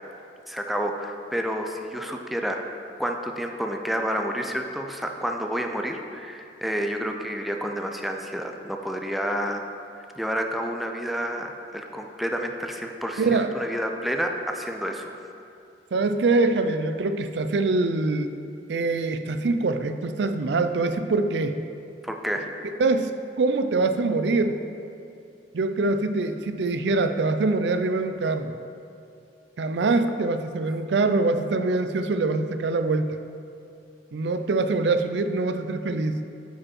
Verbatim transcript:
se acabó. Pero si yo supiera cuánto tiempo me queda para morir, ¿cierto? O sea, cuándo voy a morir, eh, yo creo que viviría con demasiada ansiedad. No podría llevar a cabo una vida el, completamente al cien por ciento, una Mira, vida plena haciendo eso. ¿sabes qué, Javier? Yo creo que estás el, eh, estás incorrecto, estás mal. Te voy a decir por qué. ¿Por qué? Es cómo te vas a morir. Yo creo si te, si te dijera, te vas a morir arriba de un carro, jamás te vas a subir a un carro, vas a estar muy ansioso, le vas a sacar la vuelta. No te vas a volver a subir, no vas a estar feliz.